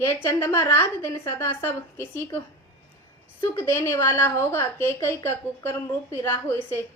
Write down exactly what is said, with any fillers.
यह चंद्रमा रात दिन सदा सब किसी को सुख देने वाला होगा। कैकई का कुकर्म रूपी राहु इसे